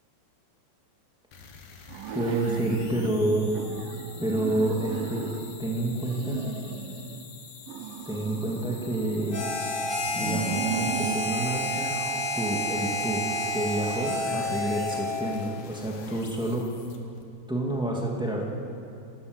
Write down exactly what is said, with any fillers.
Sí, sí, pero, pero este, ten en cuenta, ten en cuenta que, digamos, aunque tú no nazcas, tú, el tú que viajó va a seguir existiendo. O sea, tú solo, tú no vas a alterar